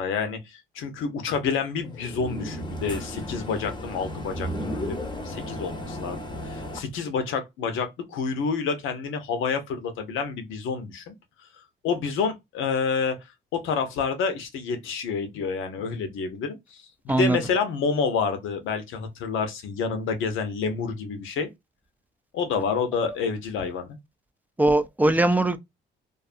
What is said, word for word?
Yani çünkü uçabilen bir bizon düşün. sekiz bacaklı mı altı bacaklı mı? sekiz olması lazım. sekiz bacak, bacaklı kuyruğuyla kendini havaya fırlatabilen bir bizon düşün. O bizon e, o taraflarda işte yetişiyor ediyor yani öyle diyebilirim. Bir Anladım. de mesela Momo vardı, belki hatırlarsın, yanında gezen lemur gibi bir şey. O da var, o da evcil hayvanı. O, o lemur